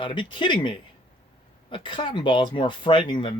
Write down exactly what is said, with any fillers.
Gotta be kidding me. A cotton ball is more frightening than